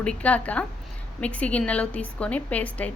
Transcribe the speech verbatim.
ఉడికాక మిక్సీ గిన్నెలో తీసుకొని పేస్ట్ అయిపోయింది.